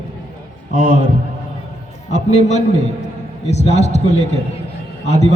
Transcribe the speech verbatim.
और अपने मन में इस राष्ट्र को लेकर आदिवासी